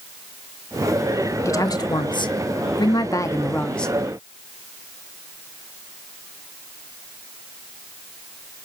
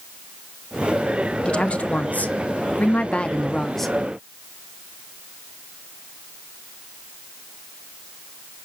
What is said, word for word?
Get out at once. Bring my bag and the rugs.